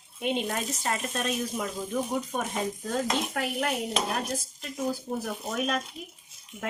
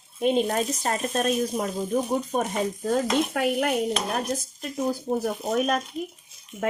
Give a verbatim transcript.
ಏನಿಲ್ಲ, ಇದು ಸ್ಟಾರ್ಟರ್ ಥರ ಯೂಸ್ ಮಾಡ್ಬೋದು, good for health. Deep fry ಇಲ್ಲ ಏನಿಲ್ಲ, just two spoons of oil hockey